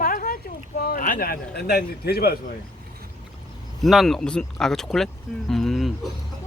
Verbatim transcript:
빨간지 오빠. 아니 아니. 난 돼지바다 좋아해. 난 무슨 아까 초콜릿? 음. 음.